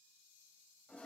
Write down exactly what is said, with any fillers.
(no speech)